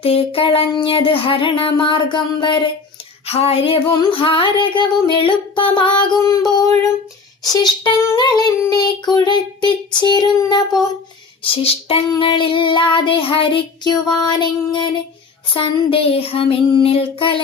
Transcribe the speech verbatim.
തേ കളഞ്ഞത് ഹരണമാർഗം വരെ. ഹാര്യവും ഹാരകവും എളുപ്പമാകുമ്പോഴും ശിഷ്ടങ്ങൾ എന്നെ കുഴപ്പിച്ചിരുന്ന പോൽ ശിഷ്ടങ്ങളില്ലാതെ ഹരിക്കുവാനെങ്ങനെ സന്ദേഹമെന്നിൽ കല